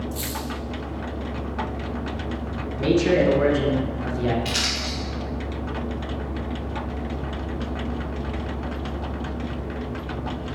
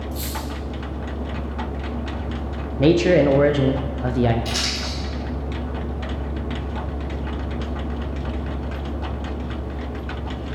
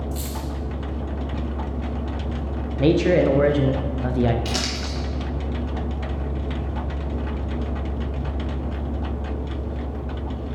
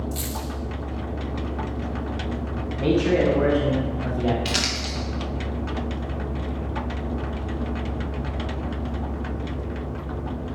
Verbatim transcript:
Nature and origin of the item.